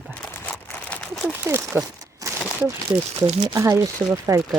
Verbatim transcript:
To wszystko. To wszystko. Nie, aha, jeszcze wafelka.